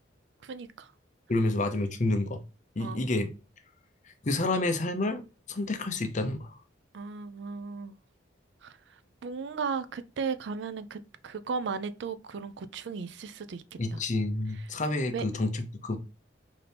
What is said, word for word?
그니까. 그러면서 맞으면 죽는 거. 이, 어. 이게 그 사람의 삶을 선택할 수 있다는 거야. 어, 어. 뭔가 그때 가면은 그, 그거만의 또 그런 고충이 있을 수도 있겠다. 있지. 사회의 그 왜, 정책도 그